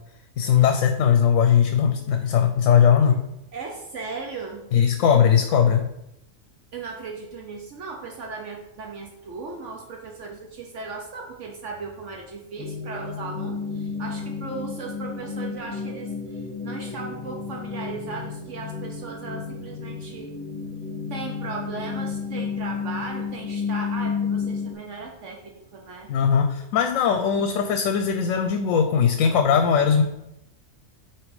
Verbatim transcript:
Isso não dá certo, não. Eles não gostam de gente enorme em sala, em sala de aula, não. É sério? Eles cobram, eles cobram. Eu não acredito nisso, não. O pessoal da minha, da minha turma, os professores não tinham esse negócio, não, porque eles sabiam como era difícil para os alunos. Acho que para os seus professores, eu acho que eles não estavam um pouco familiarizados que as pessoas, elas simplesmente têm problemas, têm trabalho, têm estar. Ah, porque vocês também não era técnico, né? Aham. Mas não, os professores eles eram de boa com isso. Quem cobravam eram os